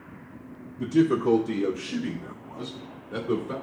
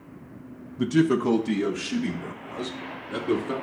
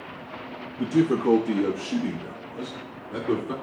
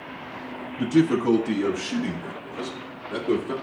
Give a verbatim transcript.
the difficulty of shooting them. That the